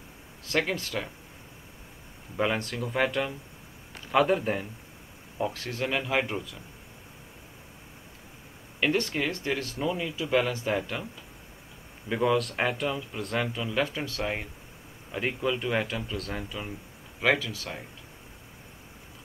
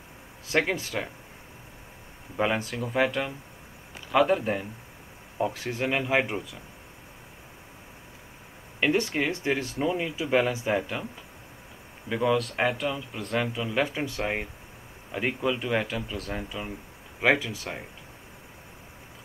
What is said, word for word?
Second step, balancing of atom other than oxygen and hydrogen. In this case, there is no need to balance the atom because atoms present on left hand side are equal to atom present on right hand side.